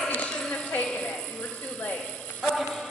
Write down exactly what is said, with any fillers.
You shouldn't have taken it. You were too late. Okay.